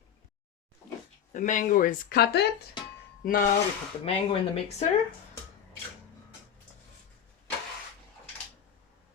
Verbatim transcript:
The mango is cut it. Now we put the mango in the mixer.